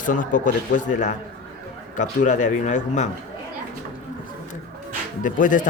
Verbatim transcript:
Son poco después de la captura de Abimael Guzmán. Después de esta